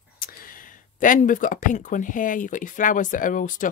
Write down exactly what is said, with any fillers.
Then we've got a pink one here. You've got your flowers that are all stuck